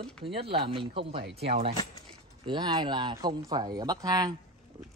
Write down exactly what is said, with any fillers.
Thứ nhất là mình không phải trèo này, thứ hai là không phải bắc thang,